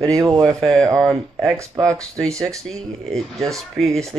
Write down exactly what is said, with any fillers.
Medieval Warfare on Xbox three sixty. It just previously